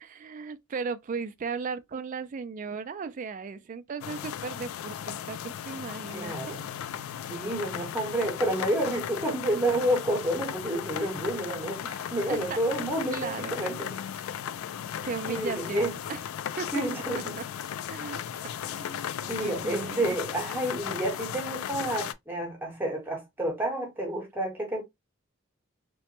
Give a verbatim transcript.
Pero pudiste hablar con la señora, o sea, es entonces súper deportista porque Claro. imagínate. Sí, no, hombre, pero me dio risa también las dos cosas, ¿no? Porque dice, Dios mío, me ganó, me ganó todo el mundo Claro, prácticamente. qué Sí, humillación. sí, sí, sí, este, ay, ¿y a ti te gusta eh, hacer, as- trotar? ¿Te gusta? ¿Qué te